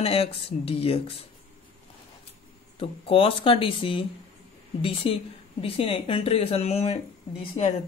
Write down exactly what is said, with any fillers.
X D x. तो cos का D C D C D C नहीं integration मुंह में डी सी आ जाता